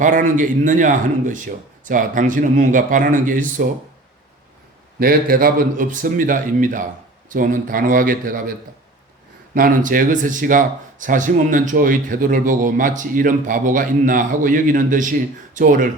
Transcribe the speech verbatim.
바라는 게 있느냐 하는 것이요. 자, 당신은 무언가 바라는 게 있어? 내 대답은 없습니다 입니다. 저는 단호하게 대답했다. 나는 제거스 씨가 사심없는 조의 태도를 보고 마치 이런 바보가 있나 하고 여기는 듯이 조를